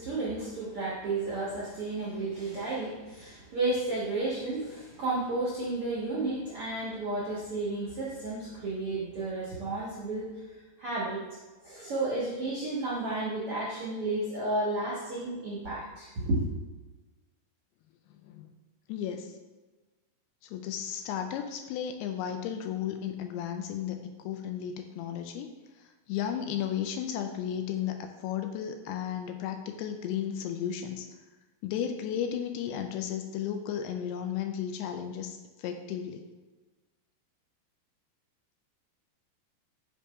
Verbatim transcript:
students to practice a sustainability diet, waste segregation, composting the units, and water saving systems create the responsible habits. So, education combined with action leaves a lasting impact. Yes. So the startups play a vital role in advancing the eco-friendly technology. Young innovations are creating the affordable and practical green solutions. Their creativity addresses the local environmental challenges effectively.